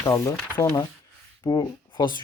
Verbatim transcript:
kaldı. Sonra bu fasulye